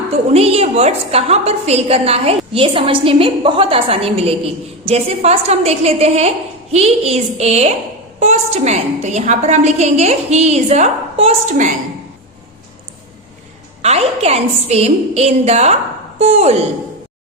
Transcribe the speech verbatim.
तो उन्हें ये वर्ड्स कहाँ पर फिल करना है ये समझने में बहुत आसानी मिलेगी। जैसे फर्स्ट हम देख लेते हैं, ही इज ए पोस्टमैन, तो यहाँ पर हम लिखेंगे he is a postman. I can swim in the pool,